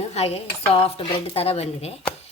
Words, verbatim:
ಹಾಗೆ soft bread ಥರ ಬಂದಿದೆ.